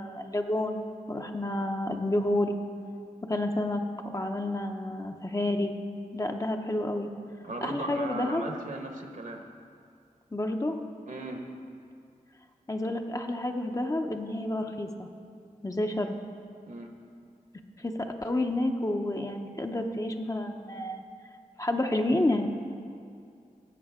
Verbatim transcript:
اللاجون ورحنا البلو هول وكلنا سمك وعملنا سفاري. لا دهب حلو قوي. أنا احلى برضه حاجه في دهب عملت فيها نفس الكلام. برضو امم عايزه اقول لك احلى حاجه في دهب ان هي بقى رخيصه مش زي شرم. امم رخيصه قوي هناك ويعني تقدر تعيش مثلا حبه حلوين يعني